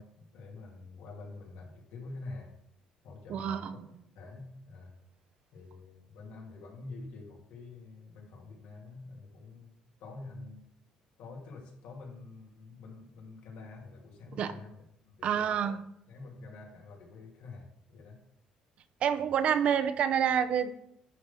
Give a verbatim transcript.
để mình qua bên mình làm trực tiếp với khách hàng, hỗ trợ họ. Wow! Đấy, à, thì bên anh thì vẫn duy trì một cái văn phòng Việt Nam á, nên là cũng tối anh tối tức là s tối bên bên bên Canada thì là buổi sáng bên Việt Dạ. Nam, thì sáng À. sáng bên Canada thì anh làm việc với khách hàng, vậy đó. Em cũng có đam mê với Canada ghê.